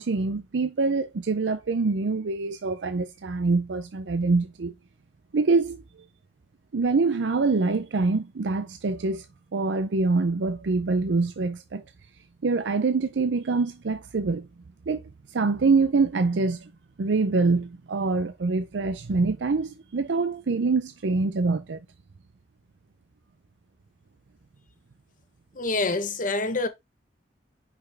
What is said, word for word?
seen people developing new ways of understanding personal identity because when you have a lifetime that stretches far beyond what people used to expect, your identity becomes flexible, like something you can adjust, rebuild, or refresh many times without feeling strange about it. Yes, and uh,